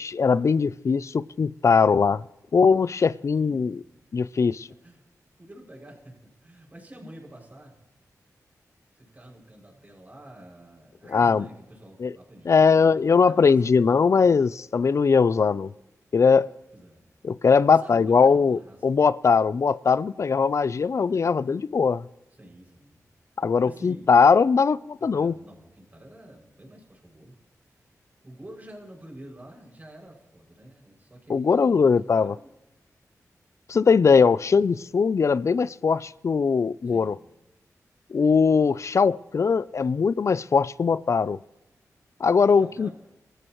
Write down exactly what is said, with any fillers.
era bem difícil o Quintaro lá. O chefinho difícil. Por que não pegar? Mas tinha manha pra passar. Você ficava no canto da tela lá. Ah, né, que o pessoal é, aprendia. é, eu não aprendi não, mas também não ia usar não. Queria, Pois é. eu quero é Passava batalha, igual direto na o, raça. o Motaro. O Motaro não pegava magia, mas eu ganhava dele de boa. Sim, sim. Agora o Assim, Quintaro não dava conta não. não, o Quintaro era bem mais forte que o Goro. O Goro já era no primeiro lá, já era foda, né? Só que O Goro aí. eu tava. Pra você ter ideia, ó, o Shang Tsung era bem mais forte que o Sim, Goro. O Shao Kahn é muito mais forte que o Motaro. Agora o Shao Kahn? Quintaro.